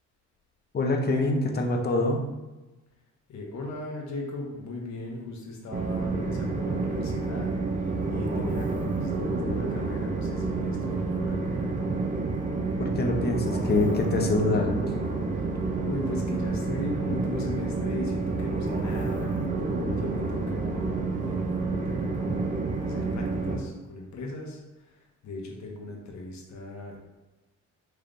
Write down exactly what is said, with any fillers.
Hola Kevin, ¿qué tal va todo? Eh, hola Jacob, muy bien, justo estaba regresando de la universidad y tenía como unas dudas de la carrera, no sé si es tu turno de hablar conmigo. ¿Por qué no piensas que, que te hace dudar? Uy, pues que ya estoy en último semestre y siento que no sé nada, ya me toca, eh, tengo como hacer prácticas con empresas, de hecho tengo una entrevista